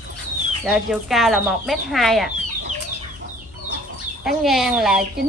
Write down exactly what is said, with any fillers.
Rồi chiều cao là một mét hai à. Tán ngang là chín